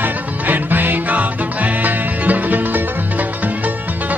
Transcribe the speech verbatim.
and drink of the past.